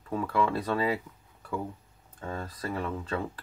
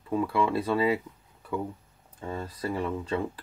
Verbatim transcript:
Paul McCartney's on here, cool. Uh, Sing Along Junk.